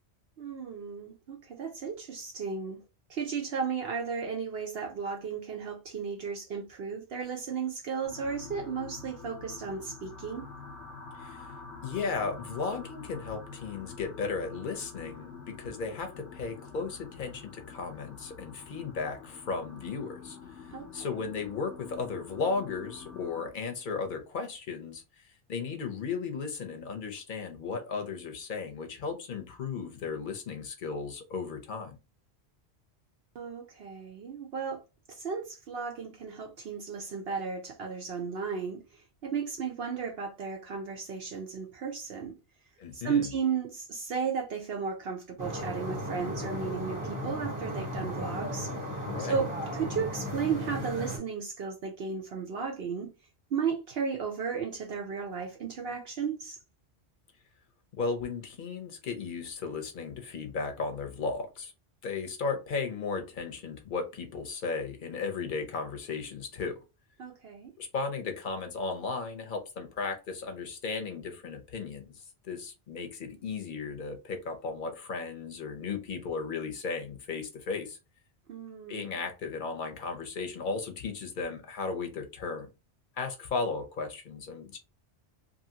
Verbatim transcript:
Hmm. Okay, that's interesting. Could you tell me, are there any ways that vlogging can help teenagers improve their listening skills, or is it mostly focused on speaking? Yeah, vlogging can help teens get better at listening because they have to pay close attention to comments and feedback from viewers. So Okay. when they work with other vloggers or answer other questions, they need to really listen and understand what others are saying, which helps improve their listening skills over time. Okay. Well, since vlogging can help teens listen better to others online, it makes me wonder about their conversations in person. Some Mhm. teens say that they feel more comfortable chatting with friends or meeting new people after they've done vlogs. Right. So, could you explain how the listening skills they gain from vlogging might carry over into their real life interactions? Well, when teens get used to listening to feedback on their vlogs, they start paying more attention to what people say in everyday conversations too. Okay. Responding to comments online helps them practice understanding different opinions. This makes it easier to pick up on what friends or new people are really saying face to face. Being Mm, active in online conversation also teaches them how to wait their turn, ask follow up questions, and